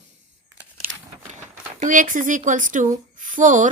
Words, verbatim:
two x is equals to four.